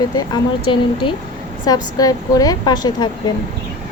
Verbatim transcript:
পেতে আমার চ্যানেলটি সাবস্ক্রাইব করে পাশে থাকবেন।